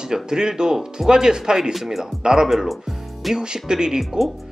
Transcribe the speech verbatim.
드릴도 두 가지의 스타일이 있습니다. 나라별로 미국식 드릴이 있고